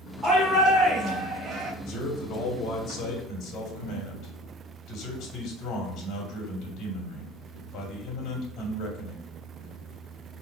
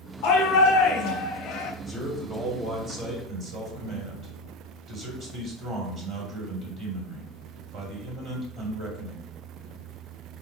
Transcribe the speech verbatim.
Are you ready? Deserts an all-wide sight and self-command. Deserts these throngs now driven to demonry by the imminent unreckoning.